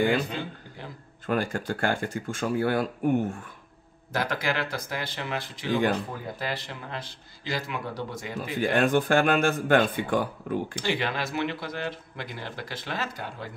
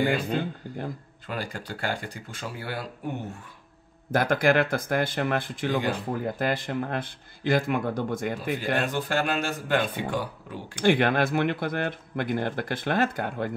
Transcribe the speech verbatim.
Értem, igen. És van egy-kettő kártyatípus, ami olyan, uh. De hát a keret az teljesen más, a csillagos fólia teljesen más, illetve maga a doboz értéke. Na figyelj, Enzo Fernández, Benfica rookie. Igen, ez mondjuk azért megint érdekes lehet, kár, hogy